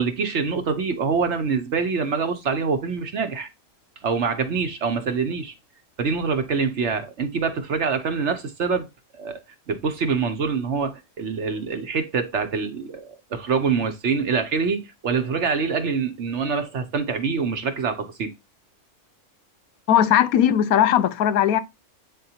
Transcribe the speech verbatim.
قولكيش النقطه دي، يبقى هو انا بالنسبه لي لما اجي ابص عليه هو فيلم مش ناجح او ما عجبنيش او ما سلنيش. فدي النقطه اللي بتكلم فيها. انت بقى بتتفرجي على افلام لنفس السبب، آه، بتبصي بالمنظور ان هو ال- ال- الحته بتاعت الاخراج والممثلين الى اخره، ولا بتتفرجي عليه لاجل ان إنه انا بس هستمتع بيه ومش ركز على التفاصيل؟ هو ساعات كتير بصراحة بتفرج عليه